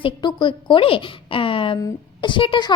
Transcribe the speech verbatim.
একটু করে সেটা